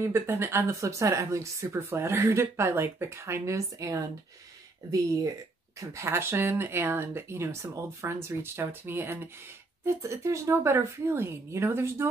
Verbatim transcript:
But then on the flip side, I'm like super flattered by like the kindness and the compassion, and, you know, some old friends reached out to me, and that's, there's no better feeling, you know, there's no